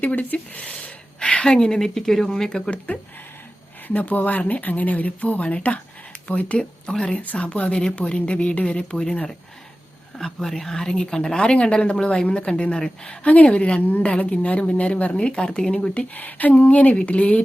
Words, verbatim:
പിടിച്ച് അങ്ങനെ നെറ്റിക്ക് ഒരു ഉമ്മയൊക്കെ കൊടുത്ത് എന്നാൽ പോവാറിനെ അങ്ങനെ അവർ പോവാണ് കേട്ടോ. പോയിട്ട് അവളറിയാം സാബു വരെ പോരും, എൻ്റെ വീട് വരെ പോരെന്ന് പറയും. അപ്പോൾ പറയും ആരെങ്കിലും കണ്ടാലും ആരും കണ്ടാലും നമ്മൾ വൈമെന്ന് കണ്ടെന്ന് പറയും. അങ്ങനെ അവർ രണ്ടാളും കിന്നാരും പിന്നാരും പറഞ്ഞ് കാർത്തികനും കുട്ടി അങ്ങനെ വീട്ടിലേ